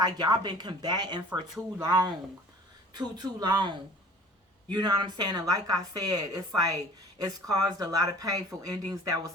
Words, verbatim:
Like, y'all been combating for too long. Too, too long. You know what I'm saying? And like I said, it's like, it's caused a lot of painful endings that was